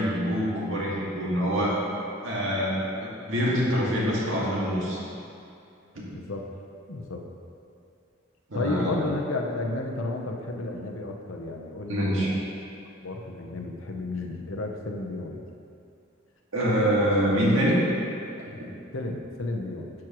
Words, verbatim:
بيحبوه وكبار يحبوه، اللي هو آه بيرضي الطرفين بس في لحظة من النص. بالظبط بالظبط. طيب برضه آه نرجع للأجنبي طالما أنت بتحب الأجنبي أكتر، يعني قول لي كده ماشي. أخبار في الأجنبي، بتحب مين؟ إيه رأيك في سيلين ديون؟ آه مين تاني؟ سيلين سيلين ديون.